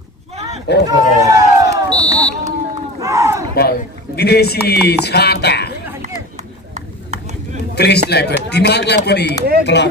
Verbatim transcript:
โอ้โหวิเดชีชาตาคริสไลฟ์ดิมาร์กลาปนี